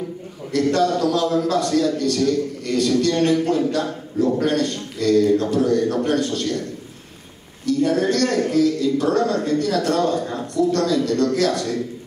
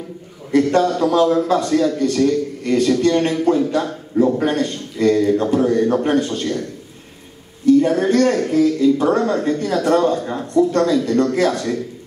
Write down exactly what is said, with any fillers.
está tomado en base a que se, eh, se tienen en cuenta los planes, eh, los, los planes sociales. Y la realidad es que el programa Argentina Trabaja justamente lo que hace